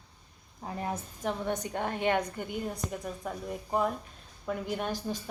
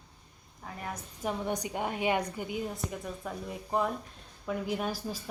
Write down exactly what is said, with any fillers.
आणि आज जमदासिका आहे आज घरी. दासिकाचा चालू आहे कॉल, पण विनाश नुसता